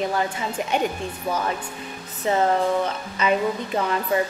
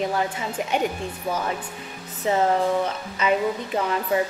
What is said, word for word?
A lot of time to edit these vlogs, so I will be gone for